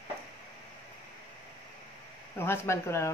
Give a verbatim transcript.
De husband ko na